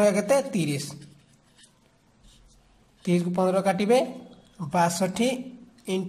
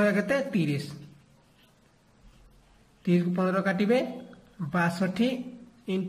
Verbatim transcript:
के तीस तीस को पंद्रह काटे बासठ